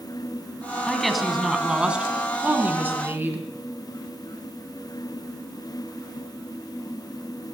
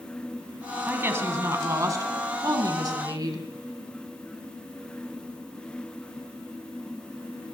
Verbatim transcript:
I guess he's not lost, only mislaid.